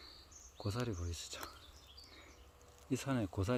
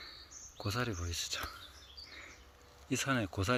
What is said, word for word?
고사리 보이시죠? 이 산에 고사리